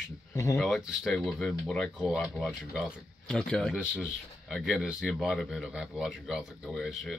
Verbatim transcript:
Mm-hmm. I like to stay within what I call Appalachian Gothic. Okay. And this is, again, is the embodiment of Appalachian Gothic, the way I see it.